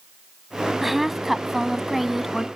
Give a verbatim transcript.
A half cupful of grated or